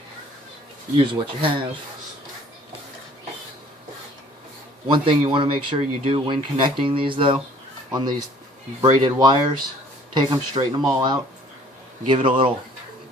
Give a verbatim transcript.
use what you have. One thing you want to make sure you do when connecting these though, on these braided wires, take them, straighten them all out, give it a little